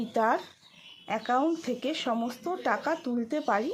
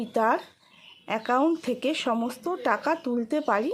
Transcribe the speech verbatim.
পিতার অ্যাকাউন্ট থেকে সমস্ত টাকা তুলতে পারি।